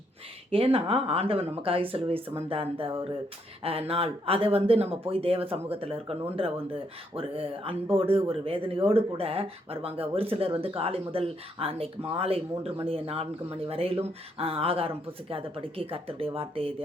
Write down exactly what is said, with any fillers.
ஏன்னா ஆண்டவர் நமக்காக சிலுவை சுமந்த அந்த ஒரு நாள், அதை வந்து நம்ம போய் தேவ சமூகத்தில் இருக்கணுன்ற வந்து ஒரு அன்போடு ஒரு வேதனையோடு கூட வருவாங்க. ஒரு சிலர் வந்து காலை முதல் அன்னைக்கு மாலை மூன்று மணி நான்கு மணி வரையிலும் ஆகாரம் புசிக்காத படிக்க கர்த்தருடைய வார்த்தையை